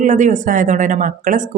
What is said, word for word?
ഉള്ള ദിവസമായതുകൊണ്ട് തന്നെ മക്കളെ സ്കൂൾ